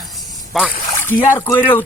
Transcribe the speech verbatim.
কি আর কইরে